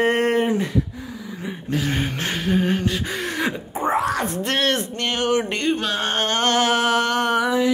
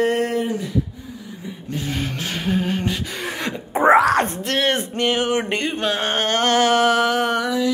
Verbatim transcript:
Cross this new divide.